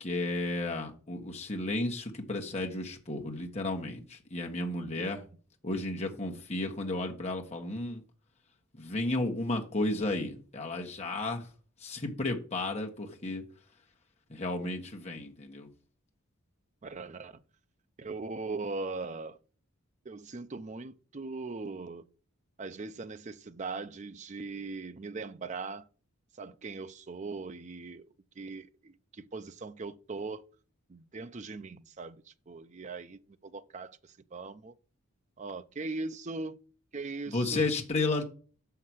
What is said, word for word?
que é o, o silêncio que precede o esporro, literalmente. E a minha mulher, hoje em dia, confia, quando eu olho para ela, eu falo, hum, vem alguma coisa aí. Ela já se prepara, porque realmente vem, entendeu? É, eu, eu sinto muito, às vezes, a necessidade de me lembrar, sabe, quem eu sou e o que, que posição que eu tô dentro de mim, sabe? Tipo, e aí me colocar, tipo assim, vamos, ó, que isso, que Você é a isso, estrela